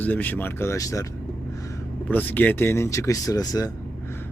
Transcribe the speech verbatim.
Özlemişim arkadaşlar. Burası G T'nin çıkış sırası.